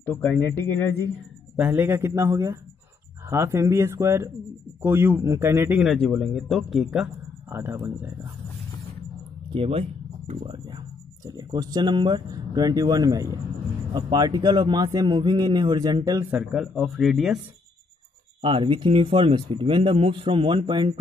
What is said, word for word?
तो kinetic energy पहले का कितना हो गया, हाफ एम बी स्क्वायर को यू काइनेटिक एनर्जी बोलेंगे तो के का आधा बन जाएगा, के बाई टू आ गया। चलिए क्वेश्चन नंबर ट्वेंटी वन में आइए। A particle of mass am moving in A horizontal circle of radius are with uniform speed when the moves from one point